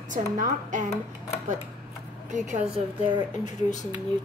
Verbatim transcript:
to not end, but because of they're introducing new